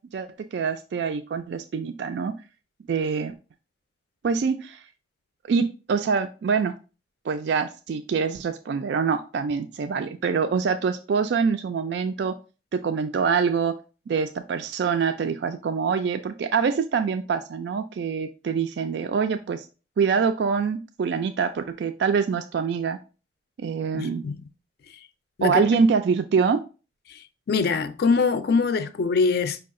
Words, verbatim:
ya te quedaste ahí con la espinita, ¿no? De, pues sí, y, o sea, bueno, pues ya si quieres responder o no, también se vale, pero, o sea, tu esposo en su momento te comentó algo de esta persona, te dijo así como, oye, porque a veces también pasa, ¿no? Que te dicen de, oye, pues cuidado con fulanita, porque tal vez no es tu amiga, eh, o alguien te advirtió. Mira, ¿cómo, cómo descubrí esto?